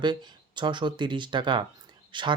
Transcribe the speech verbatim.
ছশো তিরিশ টাকা।